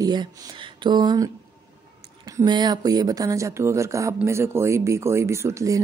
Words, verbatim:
है। तो मैं आपको ये बताना चाहती हूँ, अगर आप में से कोई भी कोई भी सूट लेना